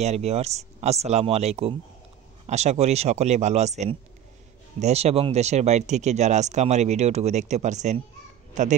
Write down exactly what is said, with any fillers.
Dear viewers, আসসালামু আলাইকুম। আশা করি সকলে ভালো আছেন। দেশ এবং দেশের বাইরে থেকে যারা আজকে আমার এই ভিডিওটুকু দেখতে পারছেন তাদের